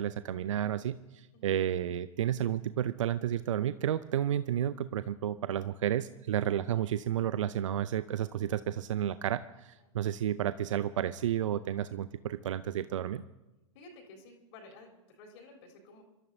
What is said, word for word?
sales a caminar o así, eh, ¿tienes algún tipo de ritual antes de irte a dormir? Creo que tengo muy entendido que, por ejemplo, para las mujeres les relaja muchísimo lo relacionado a ese esas cositas que se hacen en la cara. No sé si para ti sea algo parecido o tengas algún tipo de ritual antes de irte a dormir. Fíjate que sí, bueno, ah, recién lo empecé como